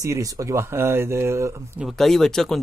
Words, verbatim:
Series, ஓகேவா? இது கை வச்சா கொஞ்சம்